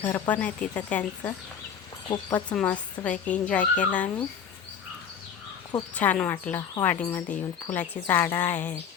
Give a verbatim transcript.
घर पण आहे तिथं त्यांचं. खूपच मस्तपैकी एन्जॉय केला आम्ही. खूप छान वाटलं वाडीमध्ये येऊन. फुलाची झाडं आहेत,